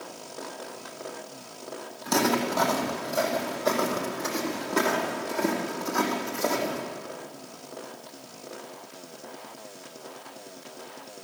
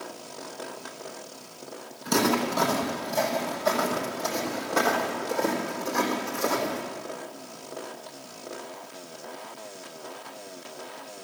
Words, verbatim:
(no speech)